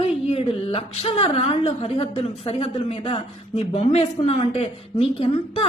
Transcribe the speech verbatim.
ఏడు లక్షల రాళ్లు హరిహద్దులు సరిహద్దుల మీద నీ బొమ్మ వేసుకున్నావంటే నీకెంత